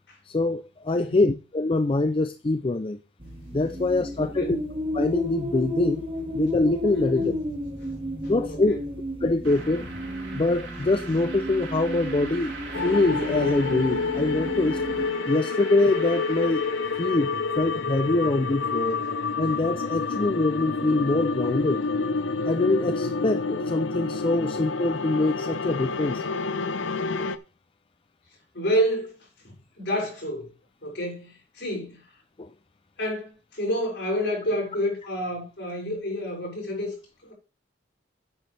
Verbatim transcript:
So I hate when my mind just keep running. That's why I started combining the breathing with a little meditation. Not full meditated, but just noticing how my body feels as I breathe. I noticed yesterday that my feet felt heavier on the floor, and that's actually made me feel more grounded. I didn't expect something so simple to make such a difference. Well, that's true. Okay. See, and you know, I would like to add to it. Uh, uh, you, uh, what you said is